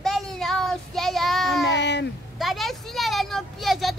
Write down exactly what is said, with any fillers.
Belle in Amen. Gardez-le nos pieds.